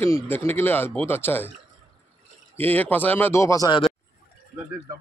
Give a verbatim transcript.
देखने के लिए बहुत अच्छा है। ये एक फंसाया, मैं दो फंसाया।